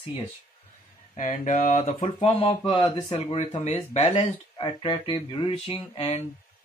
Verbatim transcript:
C H. And uh, the full form of uh, this algorithm is balanced, attractive, reaching, and